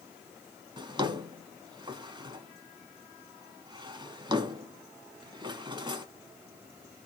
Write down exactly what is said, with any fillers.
(no speech)